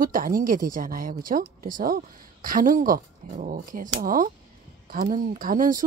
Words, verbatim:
그것도 아닌 게 되잖아요. 그죠? 그래서 가는 거 이렇게 해서 가는 가는 수